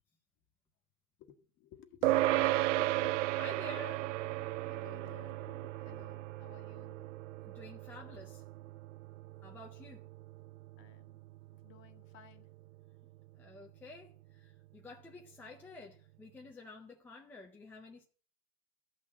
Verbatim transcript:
Hi there. Hello, how are you? Doing fabulous. How about you? I'm doing fine. Okay. You got to be excited. Weekend is around the corner. Do you have any